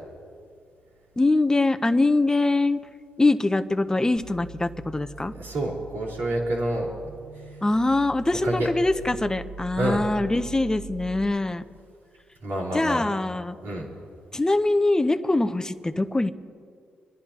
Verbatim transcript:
人間、あ、人間、いい気がってことはいい人な気がってことですか？そう、交渉役のああー、私のおかげおかげ。ですか、それ。うん。ああ、嬉しいですね。じまあまあまあ。ゃあ、うん。ちなみに猫の星ってどこに